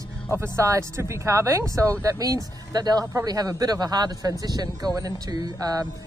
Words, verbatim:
of a side to be carving, so that means that they'll probably have a bit of a harder transition going into um,